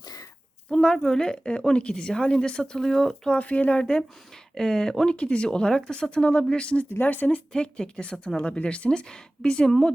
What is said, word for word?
Bunlar böyle on iki dizi halinde satılıyor tuhafiyelerde. on iki dizi olarak da satın alabilirsiniz. Dilerseniz tek tek de satın alabilirsiniz. Bizim model